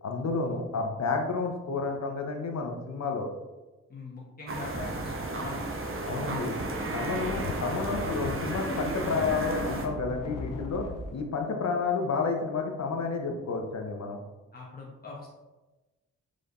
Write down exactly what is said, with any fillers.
అందులోనూ ఆ background score అంటాం గదండీ మనం సినిమాలో. హ్మ్. ముఖ్యంగా బ్యాక్‌గ్రౌండ్ స్కోర్. అవునండి. అమలు, అమరన్‌లో తమన్ పంచప్రాణాలు అంటాం గదండీ వీటిల్లో. ఈ పంచప్రాణాలు బాలయ్య సినిమాకి తమన్ అనే జెప్పుకోవచ్చండి మనం. అప్పుడు ఆహ్, వస్